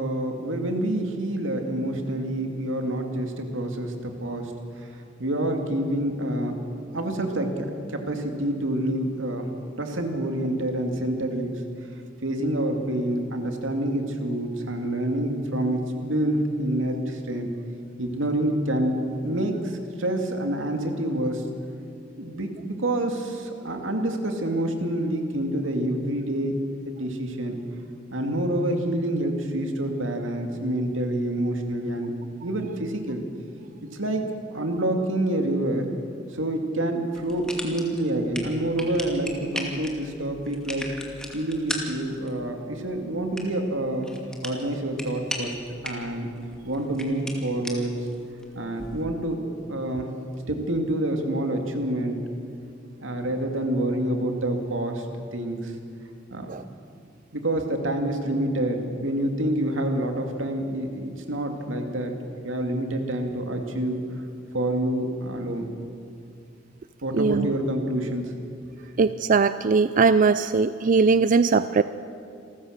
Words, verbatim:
When when we heal uh, emotionally, we are not just to process the past. We are giving uh, ourselves the ca- capacity to live uh, present-oriented and centered lives, facing our pain, understanding its roots, and learning from its built inner strength. Ignoring can make stress and anxiety worse be- because uh, undiscussed emotional leak into the everyday decision. And moreover, healing helps restore balance mentally, emotionally, and even physically. It's like unblocking a river so it can flow smoothly again. And moreover, I like to conclude this topic like healing is safe. Uh, you should want to be uh, organize your thought first and want to move forwards and want to uh, step into the small achievement uh, rather than worrying about the past things. Uh, because the time is limited. When you think you have a lot of time, i- it's not like that. You have limited time to achieve for you alone. What Yeah, about your conclusions? exactly. I must say, healing isn't separate